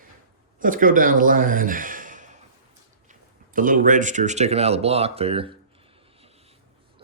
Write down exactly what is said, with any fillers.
Let's go down the line. The little register sticking out of the block there.